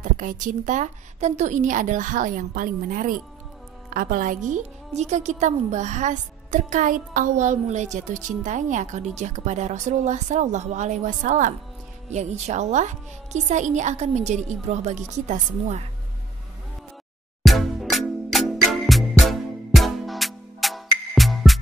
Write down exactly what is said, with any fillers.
terkait cinta, tentu ini adalah hal yang paling menarik. Apalagi jika kita membahas terkait awal mulai jatuh cintanya Khadijah kepada Rasulullah Shallallahu Alaihi Wasallam, yang insya Allah kisah ini akan menjadi ibrah bagi kita semua.